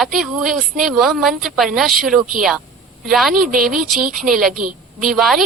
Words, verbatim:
आते हुए उसने वह मंत्र पढ़ना शुरू किया। रानी देवी चीखने लगी, दीवारें